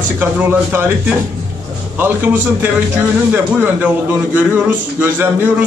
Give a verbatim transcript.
Kadroları taliptir. Halkımızın teveccühünün de bu yönde olduğunu görüyoruz, gözlemliyoruz.